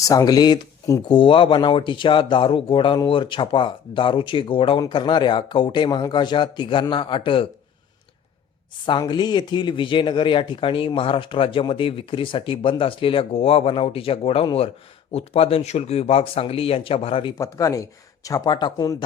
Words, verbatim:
सांगलीत गोवा बनावटीच्या दारू गोडाऊनवर छापा. दारूचे गोडाऊन करणाऱ्या कवठे महांकाळच्या तिघांना अटक. सांगली येथील विजयनगर या ठिकाणी महाराष्ट्र राज्यामध्ये विक्रीसाठी बंद असलेल्या गोवा बनावटीच्या गोडाऊनवर उत्पादन शुल्क विभाग सांगली यांच्या भरारी पथकाने छापा टाकून